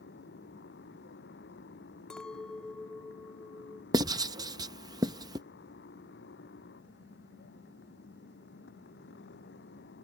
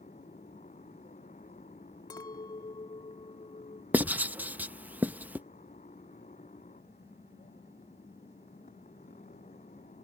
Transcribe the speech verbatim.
(no speech)